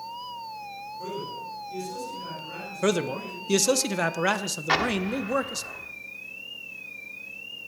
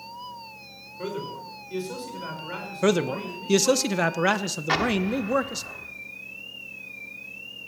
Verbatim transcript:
Furthermore, the associative apparatus of the brain may work as